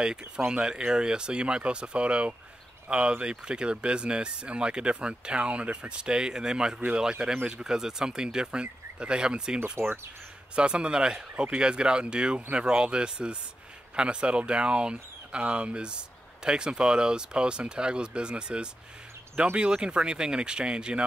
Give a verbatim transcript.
like from that area. So you might post a photo of a particular business in like a different town, a different state, and they might really like that image because it's something different that they haven't seen before. So that's something that I hope you guys get out and do whenever all this is kind of settled down, um, is take some photos, post them, tag those businesses. Don't be looking for anything in exchange, you know.